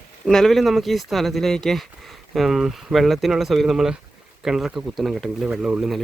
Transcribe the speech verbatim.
നിലവിൽ നമുക്ക് ഈ സ്ഥലത്തിലേക്ക് വെള്ളത്തിനുള്ള സൗകര്യം നമ്മൾ കിണറൊക്കെ കുത്തണം കേട്ടെങ്കിൽ വെള്ളം ഉള്ളിൽ നില